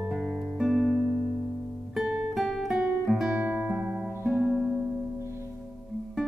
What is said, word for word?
(no speech)